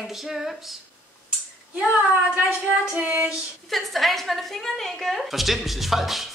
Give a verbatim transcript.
Eigentlich hübsch. Ja, gleich fertig. Wie findest du eigentlich meine Fingernägel? Versteht mich nicht falsch.